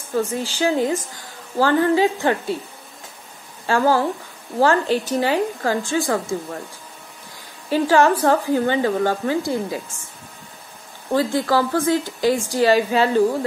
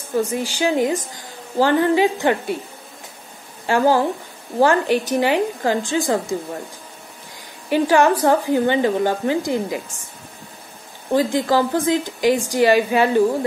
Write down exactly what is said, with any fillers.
position is one hundred thirty among one hundred eighty-nine countries of the world. In terms of Human Development Index, with the composite H D I value